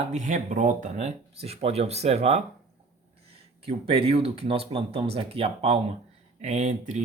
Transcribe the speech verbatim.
de rebrota, né? Vocês podem observar que o período que nós plantamos aqui a palma é entre